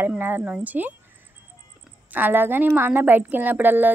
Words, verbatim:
కరీంనగర్ నుంచి. అలాగని మా అన్న బయటికి వెళ్ళినప్పుడల్లా